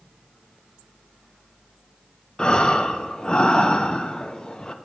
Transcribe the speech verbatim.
(no speech)